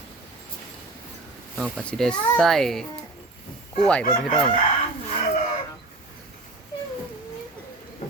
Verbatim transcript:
น้องก็สิได้ใส่กล้วยบ่พี่น้อง